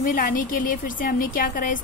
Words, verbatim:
में लाने के लिए फिर से हमने क्या करा, इस